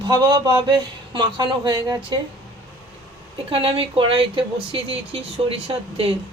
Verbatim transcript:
ভালোভাবে মাখানো হয়ে গেছে। এখানে আমি কড়াইতে বসিয়ে দিয়েছি সরিষার তেল।